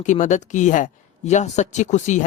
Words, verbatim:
की मदद की है, यह सच्ची खुशी है।